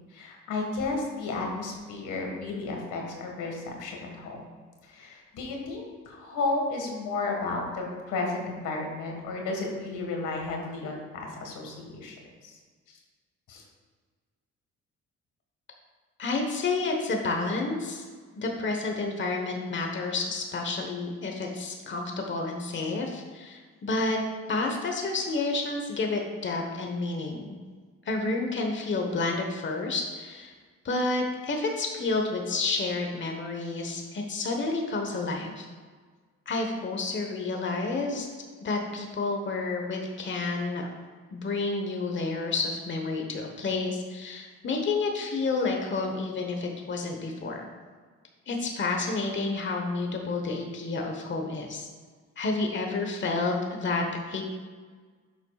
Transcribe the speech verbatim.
I guess the atmosphere really affects our perception of home. Do you think home is more about the present environment or does it really rely heavily on past associations? I'd say it's a balance. The present environment matters, especially if it's comfortable and safe, but past associations give it depth and meaning. A room can feel bland at first, but if it's filled with shared memories, it suddenly comes alive. I've also realized that people we're with can bring new layers of memory to a place, making it feel like home even if it wasn't before. It's fascinating how mutable the idea of home is. Have you ever felt that